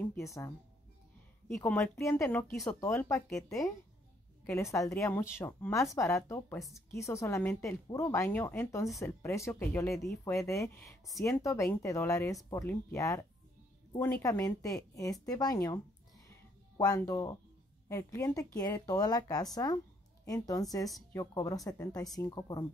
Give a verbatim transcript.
limpieza. Y como el cliente no quiso todo el paquete, que le saldría mucho más barato, pues quiso solamente el puro baño. Entonces el precio que yo le di fue de ciento veinte dólares por limpiar únicamente este baño. Cuando el cliente quiere toda la casa, entonces yo cobro setenta y cinco por